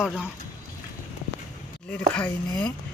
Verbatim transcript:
খাইনে